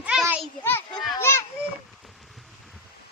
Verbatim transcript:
Bye.